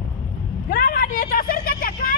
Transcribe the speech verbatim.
¡Grábame! ¡Acércate acá!